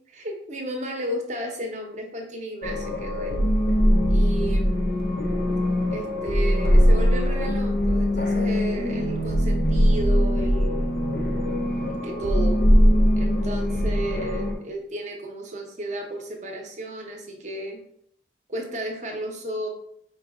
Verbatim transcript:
Mi mamá le gustaba ese nombre, Joaquín Ignacio quedó él. Y este, se volvió el regalón, pues, entonces el consentido, el, el que todo. Entonces él tiene como su ansiedad por separación, así que cuesta dejarlo solo.